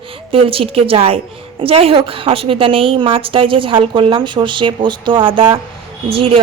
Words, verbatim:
তেল ছিটকে যায়। যাই হোক, অসুবিধা নেই। মাছটায় যে ঝাল করলাম সর্ষে, পোস্ত, আদা, জিরে